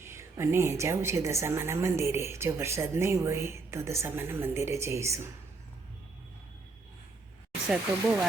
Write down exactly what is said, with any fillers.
અને જવું છે દશામાના મંદિરે. જો વરસાદ નહીં હોય તો દશામાના મંદિરે જઈશું. વરસાદ તો બહુ